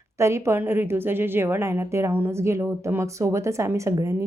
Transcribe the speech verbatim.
तरी पण रितूचं जे जेवण आहे ना ते राहूनच गेलं होतं. मग सोबतच आम्ही सगळ्यांनी